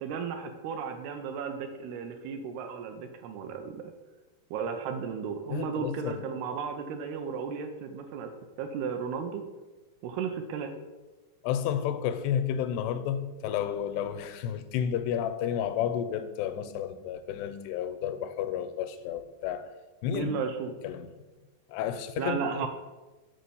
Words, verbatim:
تجنح الكوره على الجنب بقى، البيك لفيجو بقى ولا البيكهام ولا ال... ولا حد من دول، هم لا دول بص، كده كانوا مع بعض كده ايه، وراؤول يسند مثلا اسيستات لرونالدو وخلص الكلام. اصلا فكر فيها كده النهارده، انت لو لو لو التيم ده بيلعب تاني مع بعضه وجت مثلا بنالتي او ضربه حره مباشره او بتاع، مين مين اللي اللي هيشوط؟ الكلام ده؟ عارف لا فاكر لا،